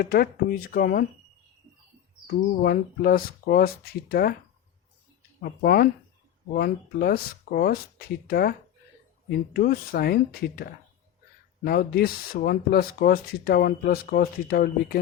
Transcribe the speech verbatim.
two is common, two one plus cos theta upon one plus cos theta into sin theta. Now this one plus cos theta, one plus cos theta will become